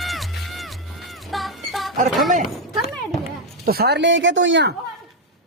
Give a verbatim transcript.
अरे खमे खमे तो सार ले के तो यहाँ